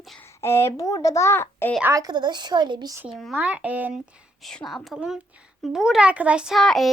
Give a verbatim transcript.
Ee, burada da e, arkada da şöyle bir şeyim var. E, şunu atalım. Burada arkadaşlar... E,